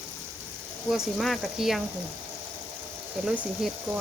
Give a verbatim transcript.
กลัวสิมากกะเที่ยงพุ่นก็เลยสิเฮ็ดก่อน